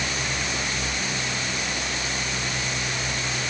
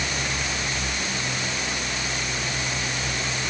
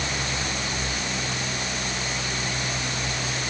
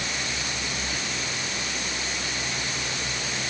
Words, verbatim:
(no speech)